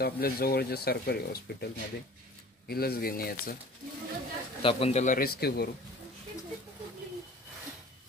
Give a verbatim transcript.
आपल्या जवळच्या सरकारी हॉस्पिटलमध्ये इलाज घेणे याचं, तर आपण त्याला रेस्क्यू करू.